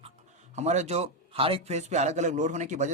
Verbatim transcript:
हमारा जो हर एक फेज पे अलग अलग लोड होने की वजह